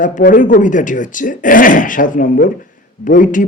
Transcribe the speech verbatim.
তারপরের কবিতাটি হচ্ছে সাত নম্বর, বইটি